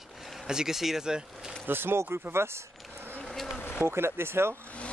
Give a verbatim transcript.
As you can see, there's a, there's a small group of us walking up this hill.